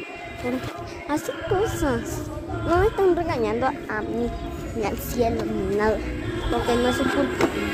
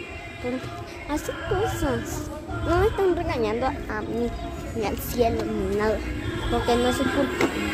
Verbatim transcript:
Así cosas. No me están regañando a mí ni al cielo ni nada, porque no es su culpa.